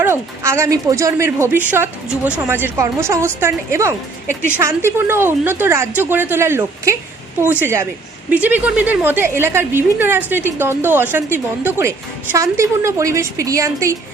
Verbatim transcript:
বরং আগামী প্রজন্মের ভবিষ্যৎ, যুব সমাজের কর্মসংস্থান এবং একটি শান্তিপূর্ণ ও উন্নত রাজ্য গড়ে তোলার লক্ষ্যে পৌঁছে যাবে। বিজেপি কর্মীদের মতে এলাকার বিভিন্ন রাজনৈতিক দ্বন্দ্ব ও অশান্তি বন্ধ করে শান্তিপূর্ণ পরিবেশ ফিরিয়ে আনতেই